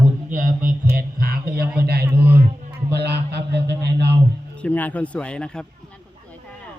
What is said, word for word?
หุ่นเนี่ยไม่แขนขาก็ยังไม่ได้เลยมาลากลับเดินกันไหนเราทีมงานคนสวยนะครับ